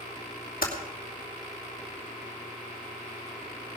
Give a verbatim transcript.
(no speech)